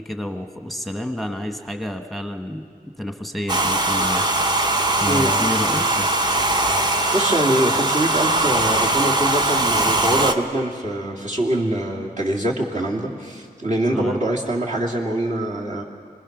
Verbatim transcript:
كده وخ- والسلام. لا، انا عايز حاجة فعلا تنافسية بين كل واحد. مم. اديني رأيك كده. بص يعني خمسمائة ألف ربنا يكون رقم متواضع جدا في في سوق التجهيزات والكلام ده، لأن أنت برضو تمام. عايز تعمل حاجة زي ما قلنا